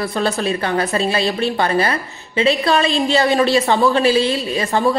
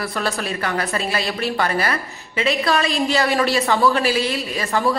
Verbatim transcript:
சொல்ல சொல்லியிருக்காங்க. சரிங்களா? எப்படின்னு பாருங்க. இடைக்கால இந்தியாவினுடைய சமூக நிலையில் சமூக